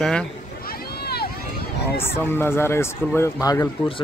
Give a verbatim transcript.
हैं। औसम नज़ारा स्कूल भागलपुर से